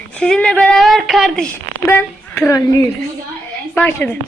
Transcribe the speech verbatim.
Sizinle beraber kardeşimden trollüyoruz. Başladı.